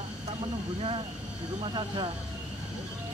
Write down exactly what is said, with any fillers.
Tak menunggunya di rumah saja.